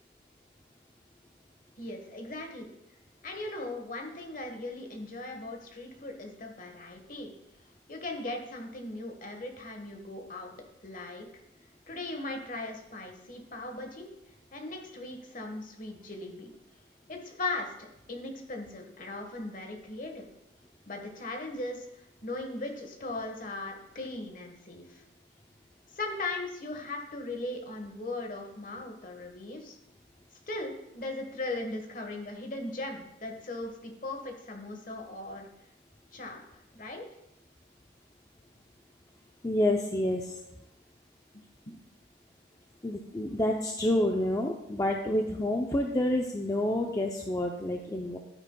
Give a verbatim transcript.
Yes, exactly. And you know, one thing I really enjoy about street food is the variety. You can get something new every time you go out. Like today you might try a spicy pav bhaji and next week some sweet jalebi. It's fast, inexpensive and often very creative. But the challenge is knowing which stalls are clean and safe. Sometimes you have to rely on word of mouth or reviews. Still, there's a thrill in discovering a hidden gem that serves the perfect samosa or chap, right? Yes, yes. That's true, you know. But with home food, there is no guesswork like in